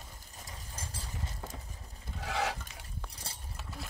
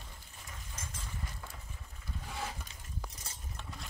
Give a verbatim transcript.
(no speech)